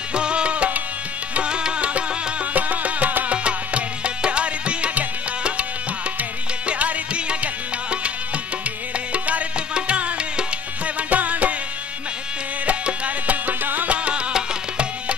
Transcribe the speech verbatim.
(no speech)